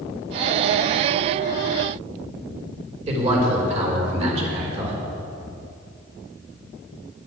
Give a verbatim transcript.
It won't have power of magic, I thought.